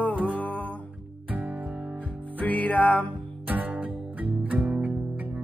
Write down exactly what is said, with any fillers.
freedom.